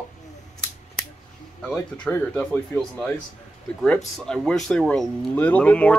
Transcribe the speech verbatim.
I like the trigger. It definitely feels nice. The grips, I wish they were a little, a little bit more, more